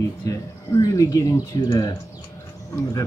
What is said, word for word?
To really get into the the